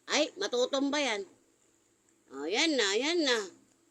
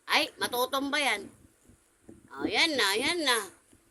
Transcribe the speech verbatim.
Ay, matutumba yan. O, yan na, yan na.